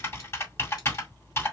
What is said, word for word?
(no speech)